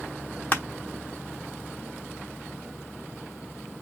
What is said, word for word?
(no speech)